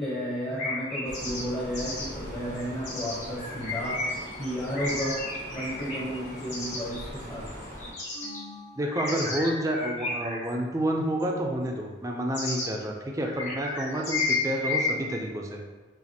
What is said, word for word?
यार हमें तो बस ये बोला गया है कि रहना तो आपका सीधा पी आर होगा वन टू वन उनके एम्प्लॉइज के साथ। देखो अगर हो जाए वन टू वन होगा तो होने दो, मैं मना नहीं कर रहा, ठीक है, पर मैं कहूँगा तुम प्रिपेयर रहो सभी तरीकों से।